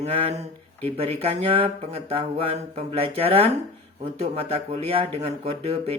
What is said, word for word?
dengan diberikannya pengetahuan pembelajaran untuk mata kuliah dengan kode P